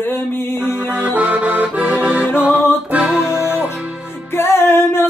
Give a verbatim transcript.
mía, pero tú que me